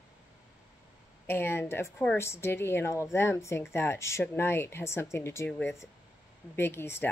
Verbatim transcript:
And, of course, Diddy and all of them think that Suge Knight has something to do with Biggie's death.